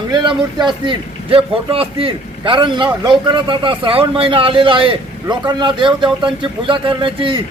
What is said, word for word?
जमलेल्या मूर्ती असतील, जे फोटो असतील, कारण लवकरच आता श्रावण महिना आलेला आहे. लोकांना देवदेवतांची पूजा करण्याची